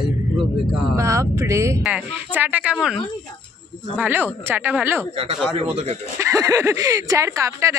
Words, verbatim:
পুরো বেকার। বাপ রে। হ্যাঁ, চাটা কেমন? ভালো? চাটা ভালো? চাটা কফির মতো খেতে। চায়ের কাপটা